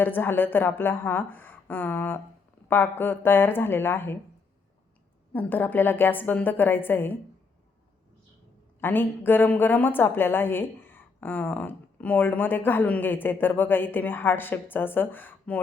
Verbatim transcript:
जर झालं तर आपला हा पाक तयार झालेला आहे. नंतर आपल्याला गॅस बंद करायचा आहे आणि गरम गरमच आपल्याला हे मोल्डमध्ये घालून घ्यायचं आहे. तर बघा इथे मी हार्ट शेपचं असं मोल्ड